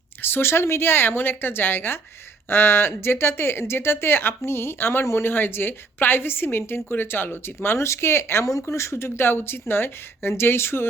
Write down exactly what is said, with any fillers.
Social media এমন একটা জায়গা যেটাতে যেটাতে আপনি আমার মনে হয় যে প্রাইভেসি মেনটেন করে চলা উচিত। মানুষকে এমন কোনো সুযোগ দেওয়া উচিত নয় যেই